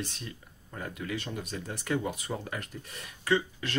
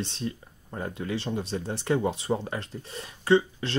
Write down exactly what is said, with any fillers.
Ici, voilà, de Legend of Zelda Skyward Sword H D que j'ai